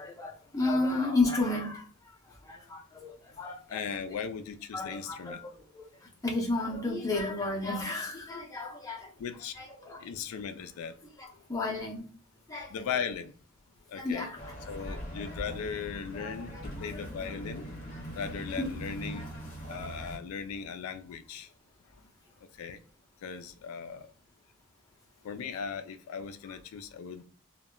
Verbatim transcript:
Mm, instrument. And why would you choose the instrument? I just want to play the violin. Which instrument is that? Violin. The violin. Okay. Yeah. So you'd rather learn to play the violin rather than learning uh, learning a language. Okay. Because uh, for me, uh, if I was gonna choose, I would